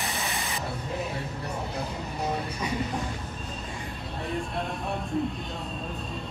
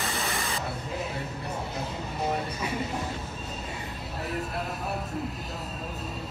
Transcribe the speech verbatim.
Ayos ka na, Pops.